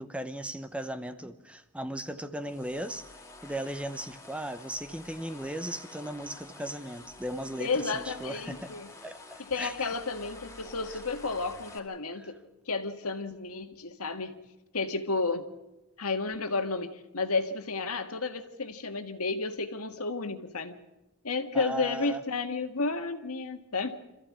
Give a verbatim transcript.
do carinha, assim, no casamento, a música tocando em inglês, e daí a legenda, assim, tipo, ah, você que entende inglês escutando a música do casamento. Daí umas letras, Exatamente. assim, tipo... E tem aquela também que as pessoas super colocam no casamento, que é do Sam Smith, sabe? Que é tipo... Ai, não lembro agora o nome, mas é tipo assim, ah, toda vez que você me chama de baby, eu sei que eu não sou o único, sabe? É because ah. every time you burn me, sabe?